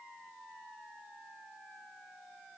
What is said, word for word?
(no speech)